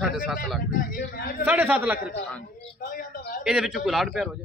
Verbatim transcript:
साढ़े सात लाख साढ़े सात लाख रुपये ये कोई लाड़ प्यार हो जाए।